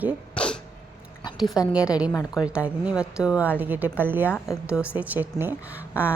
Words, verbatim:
ಟಿಫನ್ಗೆ ready ಮಾಡ್ಕೊಳ್ತಾ ಇದ್ದೀನಿ. ಇವತ್ತು ಆಲೂಗೆಡ್ಡೆ ಪಲ್ಯ, ದೋಸೆ, ಚಟ್ನಿ